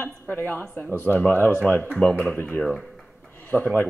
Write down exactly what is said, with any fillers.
That's pretty awesome. That was my, that was my moment of the year. Nothing like